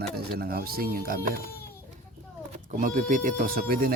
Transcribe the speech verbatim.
natin siya ng housing yung cover. Kung magpipit ito, so pwede na